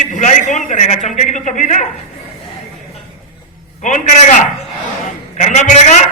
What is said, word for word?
धुलाई कौन करेगा? चमकेगी तो तभी ना। कौन करेगा? करना पड़ेगा।